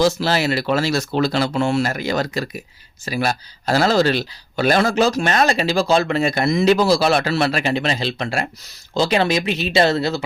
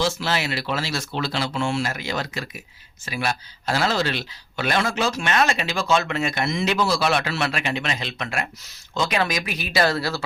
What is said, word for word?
பர்சனலாக என்னுடைய குழந்தைங்களை ஸ்கூலுக்கு அனுப்பணும், நிறைய ஒர்க் இருக்குது சரிங்களா. அதனால் ஒரு ஒரு லெவன் ஓ கிளாக் மேலே கண்டிப்பாக கால் பண்ணுங்கள், கண்டிப்பாக உங்கள் கால் அட்டன் பண்ணுறேன், கண்டிப்பாக நான் ஹெல்ப் பண்ணுறேன். ஓகே, நம்ம எப்படி ஹீட் ஆகுதுங்கிறது